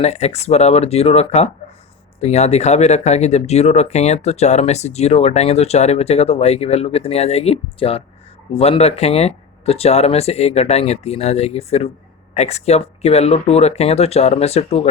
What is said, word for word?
मैंने x बराबर zero रखा तो यहाँ दिखा भी रखा है कि जब जीरो रखेंगे तो चार में से जीरो घटाएंगे तो चार ही बचेगा, तो y की वैल्यू कितनी आ जाएगी चार। वन रखेंगे तो चार में से एक घटाएंगे तीन आ जाएगी। फिर x की की वैल्यू टू रखेंगे तो चार में से टू